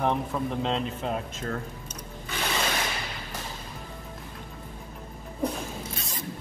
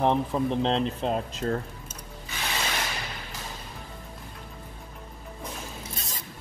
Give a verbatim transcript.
come from the manufacturer.